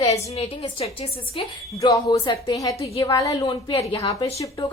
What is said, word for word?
रेजिनेटिंग structures इसके draw हो सकते हैं। तो ये वाला लोन पेयर यहाँ पर शिफ्ट होगा।